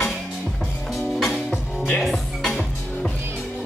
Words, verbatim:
Yes.